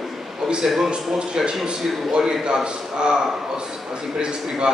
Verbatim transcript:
observando os pontos que já tinham sido orientados às empresas privadas